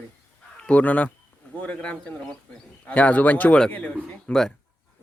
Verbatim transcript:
पूर्ण ना गोरख रामचंद्र मस्को. ह्या आजोबांची ओळख. बर.